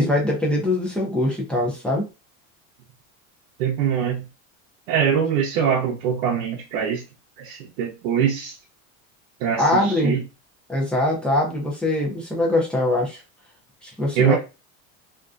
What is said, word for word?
vai depender do, do seu gosto e tal, sabe? Sei como é. É, eu vou ver se eu abro um pouco a mente pra isso. Vai ser depois pra Abre, assistir. exato, abre, você, você vai gostar, eu acho. Acho que você vai. Eu,